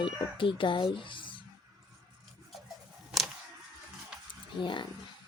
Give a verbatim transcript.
Okay guys. Ayan.